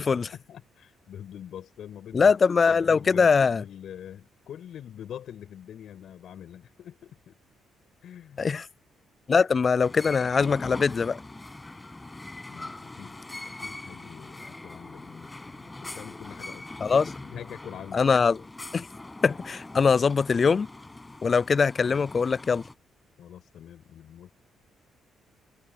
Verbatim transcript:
الفل. ضد البسطرمه ما بيض لا طب ما بالبسطرمه لو كده. وكل ال... كل البيضات اللي في الدنيا انا بعملها. لا طب ما لو كده انا عازمك على بيتزا بقى. اكيد هاجي اكل عندك. انت بتعمل كل حاجه اصلا. خلاص. هاجي اكل عندك. انا انا هظبط اليوم، ولو كده هكلمك واقول لك يلا. خلاص تمام انا موافق.